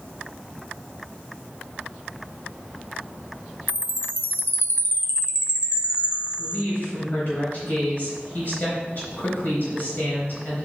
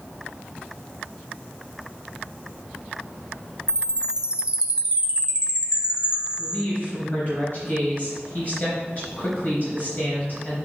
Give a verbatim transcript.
Relieved from her direct gaze, he stepped quickly to the stand and